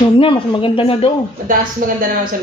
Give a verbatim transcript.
Huwag na, mas maganda na doon. Madaas maganda na sa